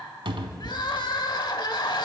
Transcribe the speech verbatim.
(no speech)